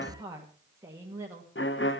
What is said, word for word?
part, saying little.